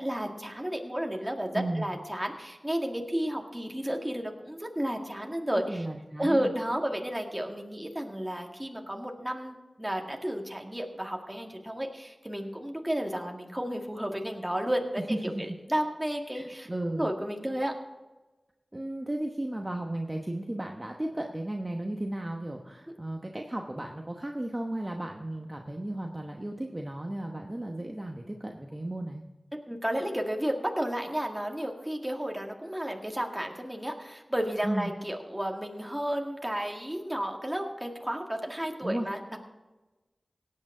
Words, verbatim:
Là chán luôn ấy, mỗi lần đến lớp là rất Ừm. là chán. Ngay đến cái thi học kỳ, thi giữa kỳ thì nó cũng rất là chán hơn rồi. Rất là chán Ừ, luôn. đó, bởi vậy nên là, kiểu, mình nghĩ rằng là khi mà có một năm nà đã thử trải nghiệm và học cái ngành truyền thông ấy, thì mình cũng đúc kết ra được rằng là mình không hề phù hợp với ngành đó luôn. Nó chỉ, kiểu, cái đam mê, cái Ừ. nổi của mình thôi á. Ừm, thế thì khi mà vào học ngành tài chính thì bạn đã tiếp cận cái ngành này nó như thế nào? Kiểu, ờ, cái cách học của bạn nó có khác đi không? Hay là bạn cảm thấy như hoàn toàn là yêu thích về nó nên là bạn rất là dễ dàng để tiếp cận với cái môn này? Ừm, có lẽ là, kiểu, cái việc bắt đầu lại nha, nó nhiều khi cái hồi đó nó cũng mang lại một cái rào cản cho mình á. Bởi vì rằng là, Ừm. kiểu, ờ, mình hơn cái nhỏ cái lớp cái khóa học đó tận hai Đúng tuổi rồi. mà. Đó.